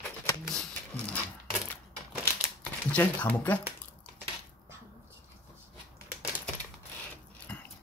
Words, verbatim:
이제 다 먹게?